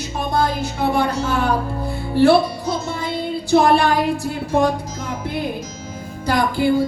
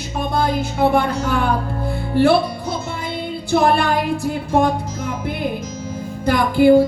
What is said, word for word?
সবাই সবার হাত, লক্ষ পায়ের চলায় যে পথ কাঁপে তাকেও